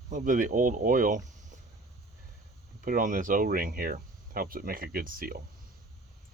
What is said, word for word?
A little bit of the old oil. Put it on this O-ring here. Helps it make a good seal.